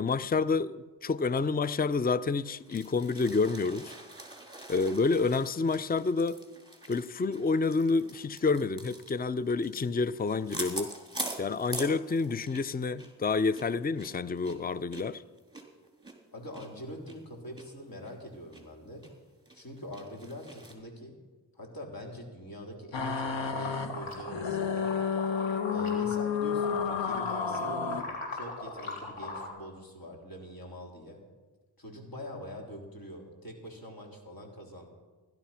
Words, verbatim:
Maçlarda çok önemli maçlarda zaten hiç ilk on birde görmüyoruz. Ee, böyle önemsiz maçlarda da böyle full oynadığını hiç görmedim. Hep genelde böyle ikinci yarı falan giriyor bu. Yani Ancelotti'nin düşüncesine daha yeterli değil mi sence bu Arda Güler? Aga Ancelotti'nin kafa yapısını merak ediyorum ben de. Çünkü Arda Güler takımdaki, hatta bence dünyadaki en iyi yani mesela biliyorsun Türkiye karşısında çok yetenekli bir genç futbolcusu var, Lamine Yamal diye. Çocuk baya baya döktürüyor. Tek başına maç falan kazan.